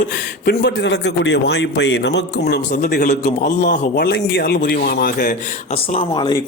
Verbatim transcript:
பின்பற்றி நடக்கக்கூடிய வாய்ப்பை நமக்கும் நம் சந்ததிகளுக்கும் அல்லாஹ் வழங்கி அருள் புரிவானாக. அஸ்ஸலாமு அலைக்கும்.